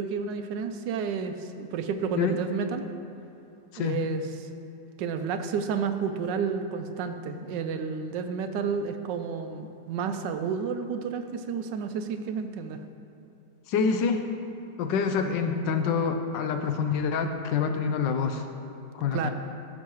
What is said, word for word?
que una diferencia es, por ejemplo, con ¿Mm? el death metal, sí. es que en el black se usa más gutural constante. En el death metal es como más agudo el gutural que se usa, no sé si es que me entiendas. Sí, sí, sí. Ok, o sea, en tanto a la profundidad que va teniendo la voz. Con claro. La...